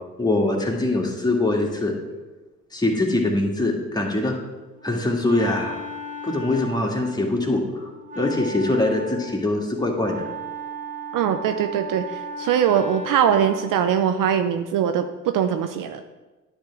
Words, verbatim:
我曾经有试过一次写自己的名字，感觉到很生疏呀，不懂为什么好像写不出，而且写出来的字体都是怪怪的。嗯，对对对对，所以我我怕我连迟早连我华语名字我都不懂怎么写了。